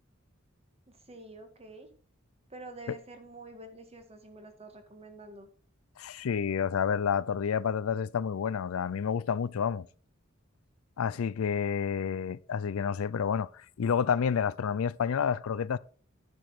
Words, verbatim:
Sí, ok. Pero debe ser muy deliciosa si me la estás recomendando. Sí, o sea, a ver, la tortilla de patatas está muy buena, o sea, a mí me gusta mucho, vamos. Así que, así que no sé, pero bueno. Y luego también de gastronomía española, las croquetas.